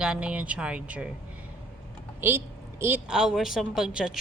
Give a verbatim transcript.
gana yung charger. eight hours ang pag-charge